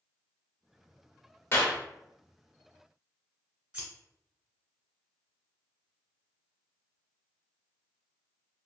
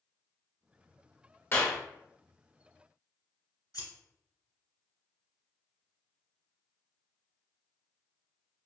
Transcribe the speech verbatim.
(no speech)